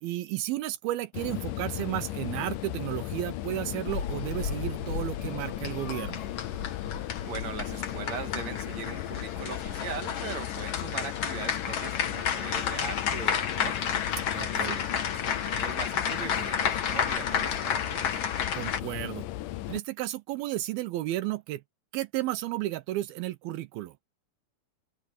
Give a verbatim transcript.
Y, y si una escuela quiere enfocarse más en arte o tecnología, ¿puede hacerlo o debe seguir todo lo que marca el gobierno? Bueno, las escuelas deben seguir un currículo oficial, pero pueden sumar actividades propias como talleres de arte o tecnología si es más Concuerdo. En este caso, ¿cómo decide el gobierno que qué temas son obligatorios en el currículo?